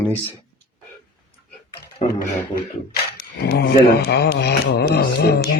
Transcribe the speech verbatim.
Neyse. Amına koydum. Güzel.